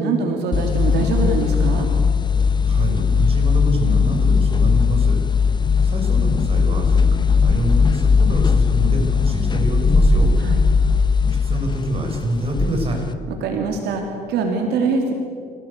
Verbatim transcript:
何度も相談しても大丈夫なんですか？はい、藤井窓口には何度でも相談に乗ります。再相談の際は前回の内容のサポートをするので安心して利用できますよ。必要な時はいつでも出会ってください。わかりました。今日はメンタルヘルス